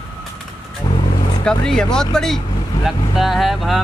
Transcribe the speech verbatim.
Discovery है बहुत बड़ी लगता है।